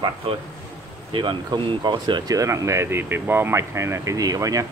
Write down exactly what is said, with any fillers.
vặt thôi, chứ còn không có sửa chữa nặng nề thì phải bo mạch hay là cái gì các bác nhé.